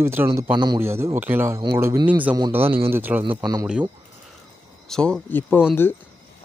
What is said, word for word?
Withdrawal வந்து பண்ண முடியாது. ஓகேங்களா, உங்களோட வின்னிங்ஸ் அமௌண்ட்டை தான் நீங்கள் வந்து வித்ட்ரால் வந்து பண்ண முடியும். ஸோ இப்போ வந்து